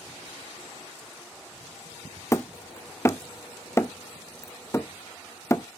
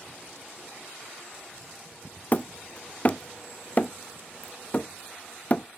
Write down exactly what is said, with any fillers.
(no speech)